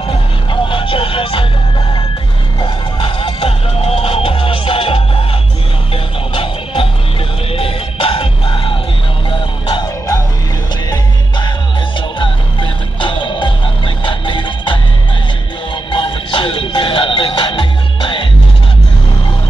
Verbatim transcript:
I think I need